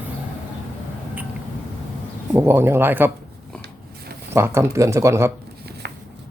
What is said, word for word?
บ่เว้าหยังหลายครับฝากคำเตือนซะก่อนครับ